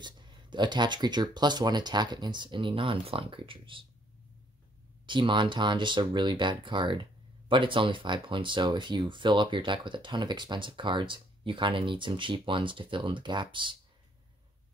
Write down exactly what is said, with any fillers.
attached creature plus one attack against any non-flying creatures. T-Monton, just a really bad card, but it's only five points, so if you fill up your deck with a ton of expensive cards, you kind of need some cheap ones to fill in the gaps.